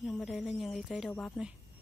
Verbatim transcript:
Nhưng mà đây là những cái cây đậu bắp này.